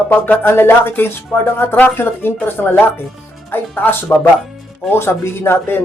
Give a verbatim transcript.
Kapag ang lalaki kay inspired ang attraction at interest ng lalaki ay taas baba, o sabihin natin